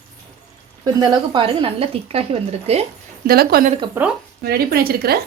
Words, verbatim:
இப்போ இந்த அளவுக்கு பாருங்கள் நல்லா திக்காகி வந்திருக்கு. இந்த அளவுக்கு வந்ததுக்கப்புறம் ரெடி பண்ணி வச்சுருக்கிற